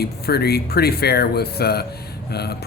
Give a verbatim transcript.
pretty pretty fair with uh, uh,